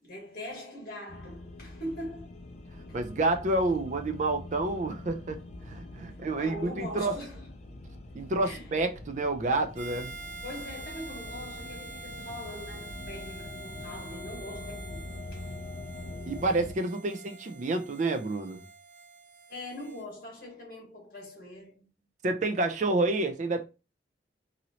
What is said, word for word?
Detesto gato. Mas gato é um animal tão... é muito intros... introspecto, né? O gato, né? Pois é, sabe o que eu gosto? Que ele fica se rolando nas pernas, no rabo, eu gosto daquilo. E parece que eles não têm sentimento, né, Bruna? É, não gosto. Acho ele também um pouco traiçoeiro. Você tem cachorro aí? Você ainda...